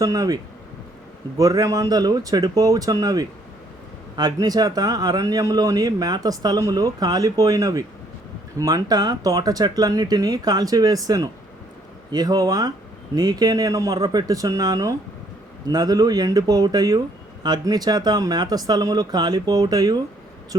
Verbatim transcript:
చున్నవి, గొర్రె మందలు చెడిపోవుచున్నవి, అగ్నిచేత అరణ్యంలోని మేత స్థలములు కాలిపోయినవి, మంట తోట చెట్లన్నిటినీ కాల్చివేసెను. యెహోవా, నీకే నేను మొర్రపెట్టుచున్నాను. నదులు ఎండిపోవుటయు, అగ్నిచేత మేత స్థలములు కాలిపోవుటయు